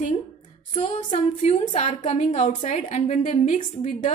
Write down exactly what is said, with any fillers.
thing. So some fumes are coming outside, and when they mixed with the